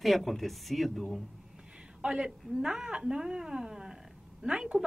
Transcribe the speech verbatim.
Tem acontecido? Olha, na, na, na incubação,